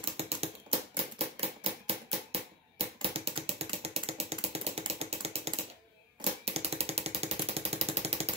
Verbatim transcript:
(no speech)